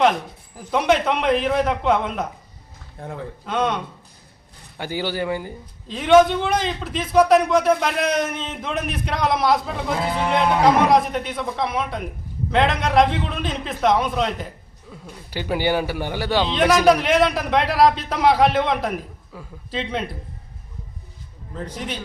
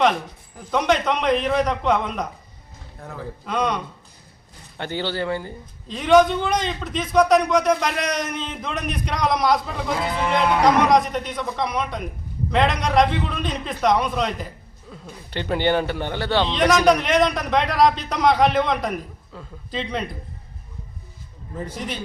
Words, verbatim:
తొంభై తొంభై ఇరవై తక్కువ వంద. అది ఈరోజు ఏమైంది? ఈ రోజు కూడా ఇప్పుడు తీసుకొస్తానికి పోతే బర్రెని దూడని తీసుకురావాలమ్మ హాస్పిటల్కి వచ్చి చూడలేదు ఖమ్మం రాసితే తీసుకో ఖమ్మం ఉంటుంది. మేడం గారు రవి కూడా ఉండి వినిపిస్తా అవసరం అయితే. ట్రీట్మెంట్ ఏనంటున్నారా లేదా? ఏనంటుంది లేదంటుంది, బయట రాపిస్తాం మాకు లేవు అంటుంది ట్రీట్మెంట్. ఇది